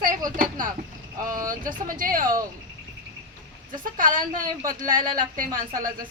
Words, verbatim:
काय बोलतात ना, जसं म्हणजे जसं कालांतराने बदलायला लागते माणसाला, जसं